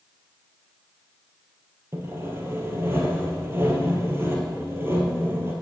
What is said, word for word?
(no speech)